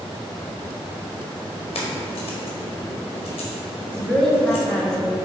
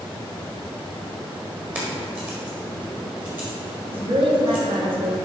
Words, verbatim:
Really not bad.